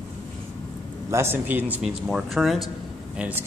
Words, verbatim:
Less impedance means more current, and it's